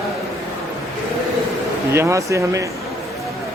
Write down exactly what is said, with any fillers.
यहाँ से हमें